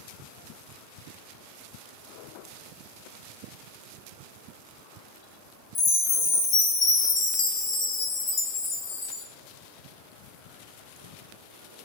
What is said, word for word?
(no speech)